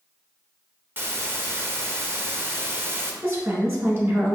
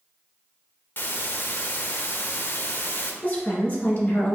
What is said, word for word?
His friends find in her